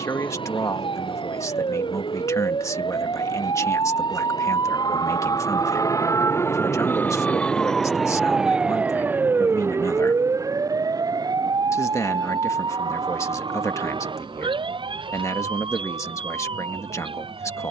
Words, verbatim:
curious drawl in the voice that made Mowgli turn to see whether by any chance the Black Panther were making fun of him. For a jungle is full of words that sound like one thing, but mean another. Voices then are different from their voices at other times of the year, and that is one of the reasons why spring in the jungle is called